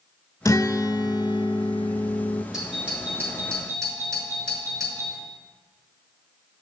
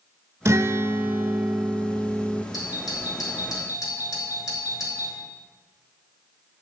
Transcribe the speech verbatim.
(no speech)